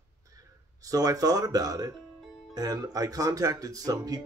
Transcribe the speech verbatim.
So I thought about it, and I contacted some people